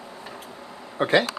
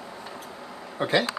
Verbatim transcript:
Okay.